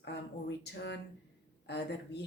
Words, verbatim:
um, or return uh, that we